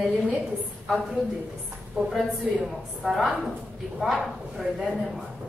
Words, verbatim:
Не лінитись, а трудитись. Попрацюємо старанно і пар пройде нема.